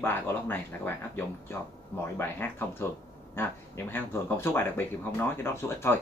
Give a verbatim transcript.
ba câu lót này là các bạn áp dụng cho mọi bài hát thông thường. À, những bài hát thông thường, còn số bài đặc biệt thì không nói, cái đó số ít thôi.